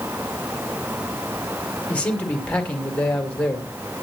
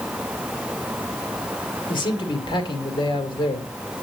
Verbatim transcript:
He seemed to be packing the day I was there.